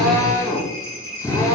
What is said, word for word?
(no speech)